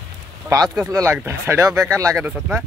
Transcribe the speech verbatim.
पाच कसलं लागतं, साड्या बेकार लागत असत ना.